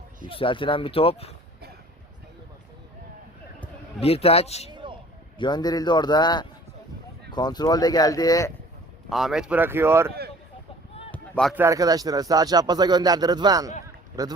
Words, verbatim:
Yükseltilen bir top. Bir taç. Gönderildi orada. Kontrol de geldi. Ahmet bırakıyor. Baktı arkadaşlara. Sağ çapraza gönderdi Rıdvan.